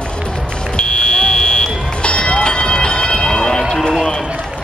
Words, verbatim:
All right, two to one.